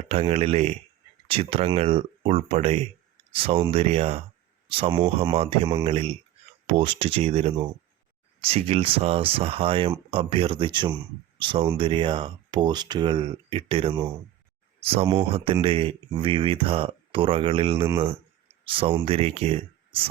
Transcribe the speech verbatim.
കാലഘട്ടങ്ങളിലെ ചിത്രങ്ങൾ ഉൾപ്പെടെ സൗന്ദര്യ സമൂഹ മാധ്യമങ്ങളിൽ പോസ്റ്റ് ചെയ്തിരുന്നു. ചികിത്സാ സഹായം അഭ്യർത്ഥിച്ചും സൗന്ദര്യ പോസ്റ്റുകൾ ഇട്ടിരുന്നു. സമൂഹത്തിൻ്റെ വിവിധ തുറകളിൽ നിന്ന് സൗന്ദര്യയ്ക്ക്